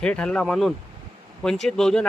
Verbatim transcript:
थेट हल्ला मानून वंचित बहुजन